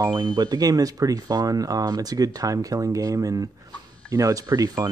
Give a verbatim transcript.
But the game is pretty fun. Um, it's a good time-killing game, and you know, it's pretty fun.